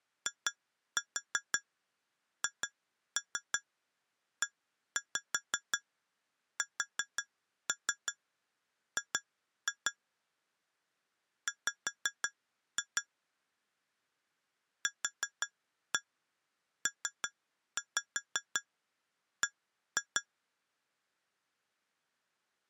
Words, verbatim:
(no speech)